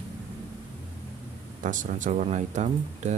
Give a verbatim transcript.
tas ransel warna hitam dan